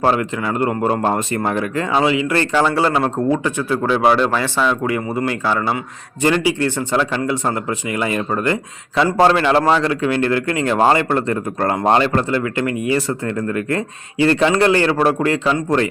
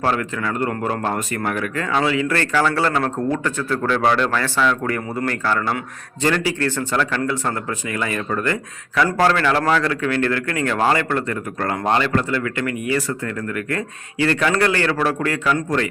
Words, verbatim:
பார்வைத்திறனானது ரொம்ப ரொம்ப அவசியமாக இருக்குது. ஆனால் இன்றைய காலங்களில் நமக்கு ஊட்டச்சத்து குறைபாடு, வயசாகக்கூடிய முதுமை காரணம், ஜெனட்டிக் ரீசன்ஸால் கண்கள் சார்ந்த பிரச்சனைகள்லாம் ஏற்படுது. கண் பார்வை நலமாக இருக்க வேண்டியதற்கு நீங்கள் வாழைப்பழத்தை எடுத்துக்கொள்ளலாம். வாழைப்பழத்தில் விட்டமின் ஏ சத்து இருந்திருக்கு. இது கண்களில் ஏற்படக்கூடிய கண்புரை